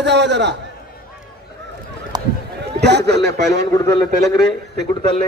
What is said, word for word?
जावा जरा त्या चाललंय पहिलवान कुठे चाललंय तेलंगरे ते कुठे चाललंय